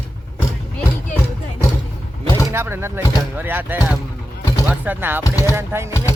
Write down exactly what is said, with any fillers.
Maggi કે બધાય નથી મેગી ને આપણે નથી લઈ જવી વળી આ વરસાદના આપણે હેરાન થાય ને